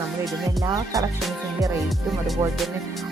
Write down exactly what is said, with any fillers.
നമ്മൾ ഇടുന്ന എല്ലാ കളക്ഷൻസിൻ്റെ റേറ്റും അതുപോലെ തന്നെ